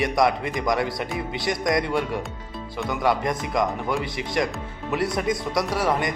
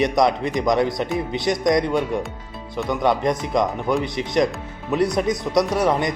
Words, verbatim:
इयत्ता आठवी ते बारावीसाठी विशेष तयारी वर्ग, स्वतंत्र अभ्यासिका, अनुभवी शिक्षक, मुलींसाठी स्वतंत्र राहण्याची